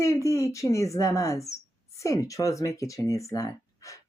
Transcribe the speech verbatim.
Sevdiği için izlemez, seni çözmek için izler.